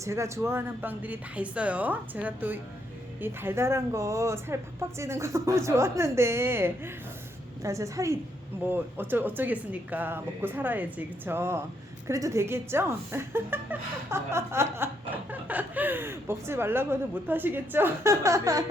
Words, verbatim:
제가 좋아하는 빵들이 다 있어요. 제가 또 이 달달한 거 살 팍팍 찌는 거 너무 좋았는데 아, 제 살이 뭐 어쩌, 어쩌겠습니까. 네. 먹고 살아야지, 그쵸? 그래도 되겠죠? 먹지 말라고는 못 하시겠죠? 네.